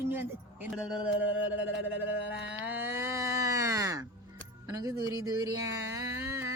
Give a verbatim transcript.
Ano gitu duri-durian.